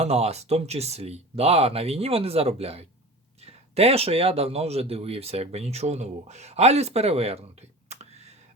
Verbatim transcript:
на нас в тому числі. Да, на війні вони заробляють. Те, що я давно вже дивився, якби нічого нового. Аліс перевернутий.